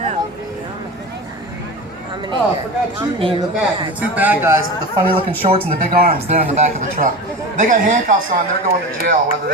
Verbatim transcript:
Oh, I forgot Cheat Man in the back. The two bad guys with the funny looking shorts and the big arms there in the back of the truck. They got handcuffs on, they're going to jail. Whether